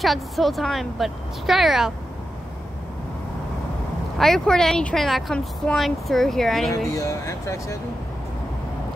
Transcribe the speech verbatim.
shots this whole time, but it's Gyro. I record any train that comes flying through here you anyway. You know the uh, Amtrak schedule?